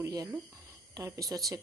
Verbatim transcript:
উলিয়ালোঁ। তাৰপিছত চেক